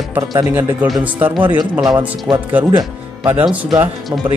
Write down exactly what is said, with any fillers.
pertandingan The Golden Star Warrior melawan skuad Garuda, padahal sudah memberikan